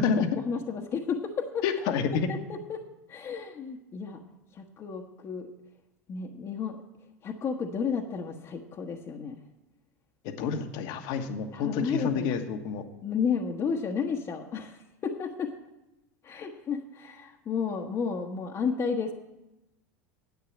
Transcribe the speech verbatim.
って話してますけど。はい。いや、ひゃくおく、ね、日本、ひゃくおくドルだったらもう最高ですよね。いや、ドルだったらやばいです。もう本当に計やばいですね。算できないです、僕も。もうね、もうどうしよう、何しちゃおう。もう、もう、もう安泰です。